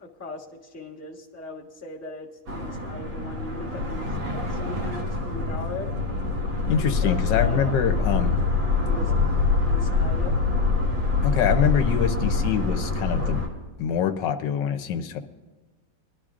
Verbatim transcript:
across exchanges that I would say that it's, it's probably the one you would get sometimes from the dollar. Interesting, because I remember. Um, okay, I remember U S D C was kind of the more popular one. It seems to